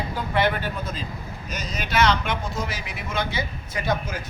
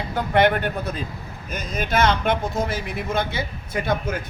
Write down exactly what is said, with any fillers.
একদম প্রাইভেটের মতো ঋণ। এটা আমরা প্রথম এই মিনি বুরাকে সেট আপ করেছি।